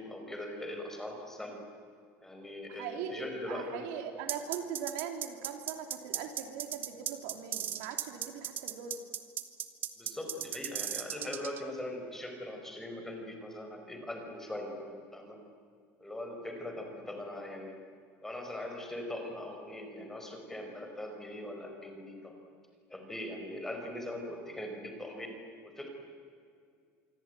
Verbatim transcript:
أو كده بيلاقي الأسعار في السما. يعني التيشيرت حقيقي دلوقتي حقيقي انا كنت زمان من كام سنه كانت الألف جنيه كانت بتجيب له طقمين، ما عادش بتجيب لي حتى الجوز. بالظبط، دي حقيقة. يعني أقل حاجة دلوقتي مثلا التيشيرت لو هتشتريه من مكان نضيف مثلا هتلاقيه بألف وشوية، فاهمة؟ اللي هو الفكرة، طب طب أنا يعني لو أنا مثلا عايز أشتري طقم أو اتنين، يعني أصرف كام؟ تلات آلاف جنيه ولا ألفين جنيه؟ طب طب ليه؟ يعني الألف جنيه زي ما أنت قلتي كانت بتجيب طقمين، والفكرة